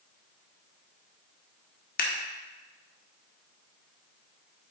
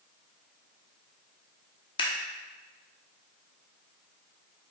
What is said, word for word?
(no speech)